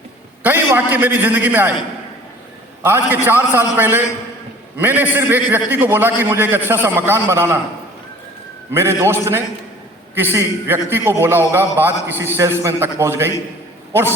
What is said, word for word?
कई वाक्य मेरी जिंदगी में आए। आज के चार साल पहले मैंने सिर्फ एक व्यक्ति को बोला कि मुझे एक अच्छा सा मकान बनाना। मेरे दोस्त ने किसी व्यक्ति को बोला होगा, बात किसी सेल्समैन तक पहुंच गई